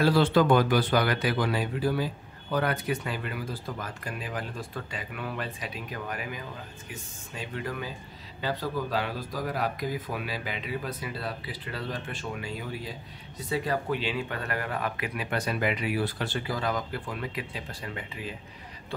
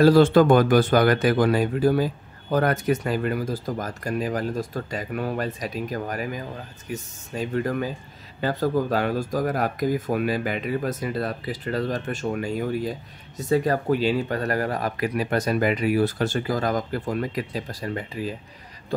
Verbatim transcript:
Hello दोस्तों, बहुत बहुत स्वागत है एक और नई वीडियो में। और आज की इस नई वीडियो में दोस्तों बात करने वाले दोस्तों टेक्नो मोबाइल सेटिंग के बारे में। और आज की इस नई वीडियो में मैं आप सबको बता रहा हूँ दोस्तों, अगर आपके भी फ़ोन में बैटरी परसेंटेज आपके स्टेटस बार पे शो नहीं हो रही है, जिससे कि आपको ये नहीं पता लग रहा आप कितने परसेंट बैटरी यूज़ कर चुके हैं और आप आपके फ़ोन में कितने परसेंट बैटरी है, तो